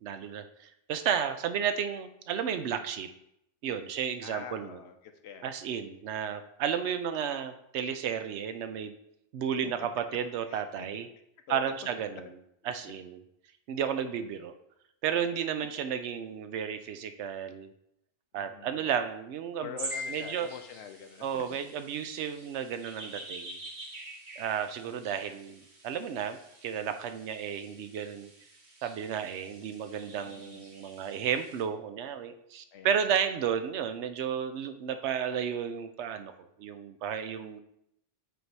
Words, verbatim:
Lalo na basta sabihin nating alam mo yung black sheep? Yun siya yung Ah, example mo. oo, gets ko 'yan. As in na alam mo yung mga teleserye na may bully na kapatid o tatay, parang Oo. siya gano'n, as in. Hindi ako nagbibiro. Pero hindi naman siya naging very physical at ano Mm. lang yung ab More on ano siya, medyo emotional gano'n. oo, medyo abusive na gano'n ang dating. Ah, siguro dahil alam mo na, kilala ka niya, eh, hindi gano'n sabi nga, eh, hindi magandang mga ehemplo kunyari. Pero Ayan. dahil dun, yun medyo lu napalayo yung paano ko, yung pa yung